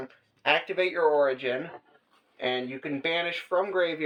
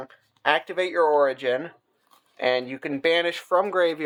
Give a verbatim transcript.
activate your Origin, and you can banish from graveyard